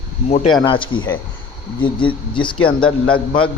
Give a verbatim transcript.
मोटे अनाज की है, जि, जि, जिसके अंदर लगभग